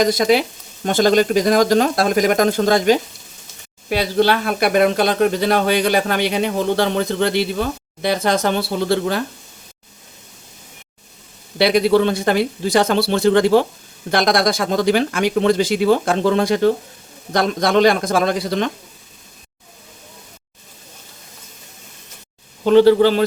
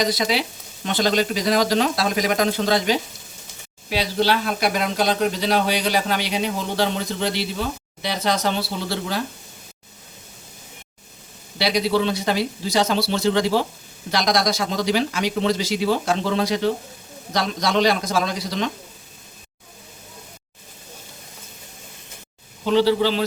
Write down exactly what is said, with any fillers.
পেঁয়াজের সাথে মশলাগুলো একটু ভেজে নেওয়ার জন্য, তাহলে ফ্লেভারটা অনেক সুন্দর আসবে। পেঁয়াজগুলো হালকা ব্রাউন কালার করে ভেজে নেওয়া হয়ে গেলে এখন আমি এখানে হলুদ আর মরিচের গুঁড়া দিয়ে দিব। দেড় চা চামচ হলুদের গুঁড়া, দেড় কেজি গরুর মাংসের আমি দুই চা চামচ মরিচের গুঁড়া দিব। জালটা দাদার স্বাদ মতো দিবেন, আমি একটু মরিচ বেশি দিব, কারণ গরুর মাংস একটু জাল জাল হলে আমার কাছে ভালো লাগে, সেজন্য। হলুদের গুঁড়া